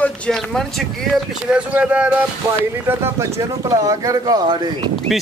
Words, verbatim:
German ਛਿੱਕੀ ਹੈ ਪਿਛਲੇ ਸੂਏ ਦਾ ਇਹਦਾ ਬਾਈ ਲੀਟਰ ਦਾ ਬੱਚੇ ਨੂੰ ਪਿਲਾ ਕੇ ਰਖਾ ਦੇ।